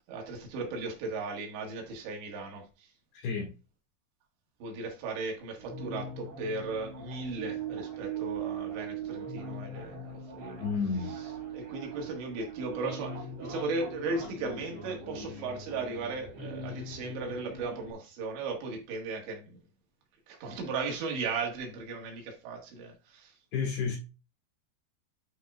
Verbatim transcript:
attrezzature per gli ospedali, immaginati sei a Milano, Sì. vuol dire fare come fatturato per mille rispetto a Veneto, Trentino e, e Friuli. Mm. E quindi questo è il mio obiettivo, però insomma, diciamo re- realisticamente posso farcela arrivare eh, a dicembre, avere la prima promozione, dopo dipende anche quanto bravi sono gli altri, perché non è mica facile. Sì, sì, sì.